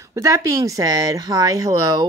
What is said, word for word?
With that being said, hi, hello.